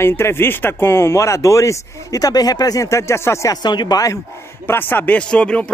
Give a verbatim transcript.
Entrevista com moradores e também representantes de associação de bairro para saber sobre um